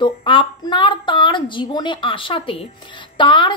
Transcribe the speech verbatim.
তো আপনার তার জীবনে আসাতে তার